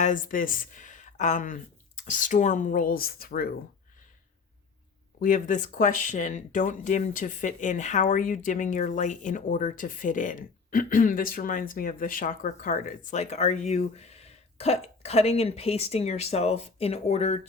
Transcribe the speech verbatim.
as this um, storm rolls through. We have this question, don't dim to fit in. How are you dimming your light in order to fit in? This reminds me of the chakra card. It's like, are you cut, cutting and pasting yourself in order